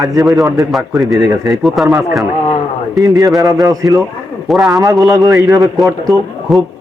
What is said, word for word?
রাজ্যে বাইরে অর্ধেক ভাগ করে দিয়ে গেছে এই পোতার মাঝখানে টিন দিয়ে বেড়া দেওয়া ছিল। ওরা আমার গোলাগুলো এইভাবে করতো, খুব